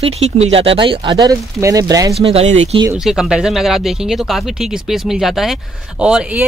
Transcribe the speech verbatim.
काफ़ी ठीक मिल जाता है भाई। अदर मैंने ब्रांड्स में गाड़ी देखी है उसके कंपैरिजन में अगर आप देखेंगे तो काफ़ी ठीक स्पेस मिल जाता है। और